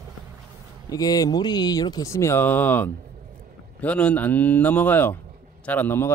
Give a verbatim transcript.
이게 물이 이렇게 있으면 벼는 안 넘어가요. 잘 안 넘어가요.